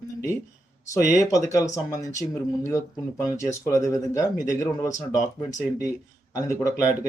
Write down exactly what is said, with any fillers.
ఉందండి. సో ఏ పథకాలకు సంబంధించి మీరు ముందుగా కొన్ని పనులు చేసుకోవాలి, అదేవిధంగా మీ దగ్గర ఉండవలసిన డాక్యుమెంట్స్ ఏంటి అనేది కూడా క్లారిటీగా